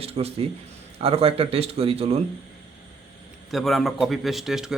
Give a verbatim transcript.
Test করছি, আরও কয়েকটা টেস্ট করি চলুন। তারপর আমরা কপি পেস্ট টেস্ট করে